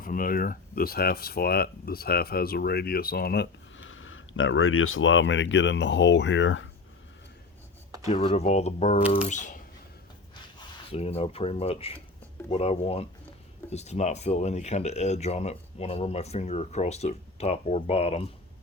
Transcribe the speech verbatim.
Familiar. This half's flat. This half has a radius on it. That radius allowed me to get in the hole here. Get rid of all the burrs. So you know pretty much what I want is to not feel any kind of edge on it whenever my finger across the top or bottom.